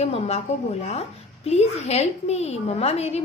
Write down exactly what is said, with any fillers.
मम्मा को बोला please help me, मम्मा मेरी